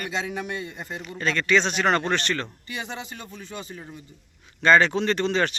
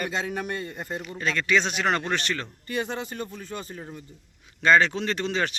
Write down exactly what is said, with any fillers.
গাড়ির নামে এফআইআর করব। এটা কি টিএসআর ছিল না পুলিশ ছিল? টিএসআর ছিল, পুলিশও ছিল এর মধ্যে। গাড়ি কোন দিকে কোন দিকে আসছে?